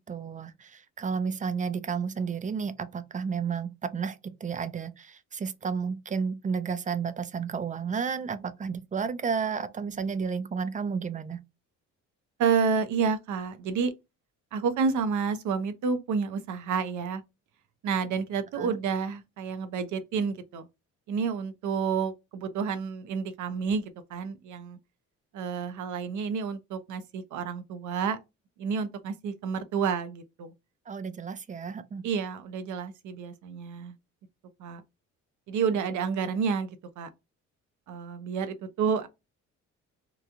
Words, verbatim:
Tuh, kalau misalnya di kamu sendiri nih, apakah memang pernah gitu ya ada sistem mungkin penegasan batasan keuangan, apakah di keluarga atau misalnya di lingkungan kamu gimana? Eee, iya, Kak. Jadi, aku kan sama suami tuh punya usaha ya. Nah, dan kita tuh Heeh. udah kayak ngebudgetin gitu. Ini untuk kebutuhan inti kami gitu kan, yang, eee, hal lainnya ini untuk ngasih ke orang tua, ini untuk ngasih ke mertua gitu. Oh, udah jelas ya? Heeh. Iya, udah jelas sih biasanya, gitu, Kak. Jadi udah ada anggarannya gitu, Kak, eee, biar itu tuh